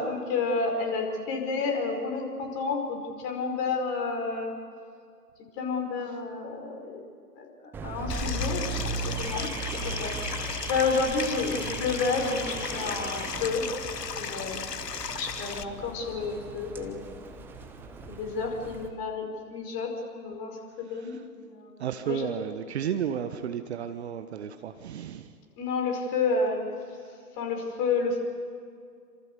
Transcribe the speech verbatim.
Donc, euh, elle a tout aidé. Elle est trop d'être contente pour du camembert, euh, du camembert euh, en cuisine. Excuse-moi, s'il te plaît. Ouais, aujourd'hui, j'ai- il pleuvait, donc j'ai fait un feu. Et, je l'ai mis encore sur le feu. Et ça fait des heures qu'il mari- qu'il mijote. On va voir ce que ça donne. Mais, euh, Un feu ouais, j'ai- euh, de cuisine ou un feu littéralement, t'avais froid? non, le feu, euh, le, f- enfin, le feu, le